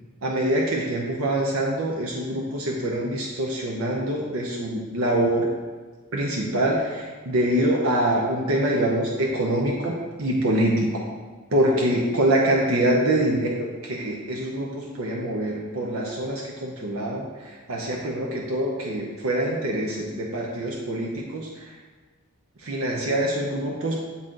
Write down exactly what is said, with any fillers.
A medida que el tiempo fue avanzando, esos grupos se fueron distorsionando de su labor principal debido a un tema, digamos, económico y político, porque con la cantidad de dinero que esos grupos podían mover por las zonas que controlaban, hacían primero que todo que fuera de intereses de partidos políticos financiar a esos grupos